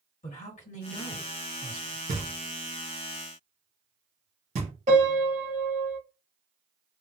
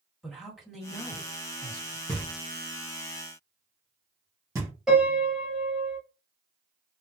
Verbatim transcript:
But how can they know?